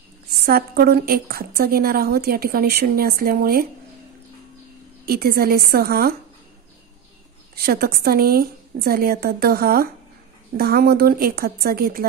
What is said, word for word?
सात कडून एक खातचा घेणार आहोत, या ठिकाणी शून्य असल्यामुळे इथे झाले सहा, शतक स्थानी झाले आता दहा, दहा मधून एक हातचा घेतला